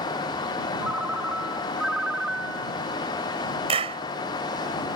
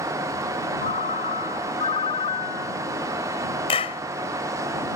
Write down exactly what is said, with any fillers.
(no speech)